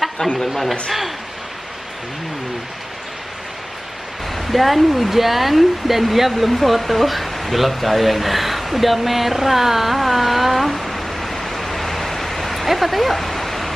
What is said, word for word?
Kan bukan panas. Hmm. Dan hujan dan dia belum foto. Gelap cahayanya. Udah merah. Eh foto yuk.